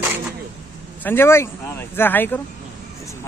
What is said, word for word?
संजय भाई, इसे हाई करो।